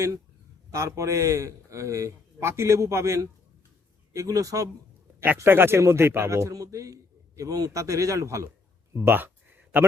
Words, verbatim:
তারপরে পাতিলেবু পাবেন, এগুলো সব একটা গাছের মধ্যেই পাবো, গাছের মধ্যেই, এবং তাতে রেজাল্ট ভালো। বাহ।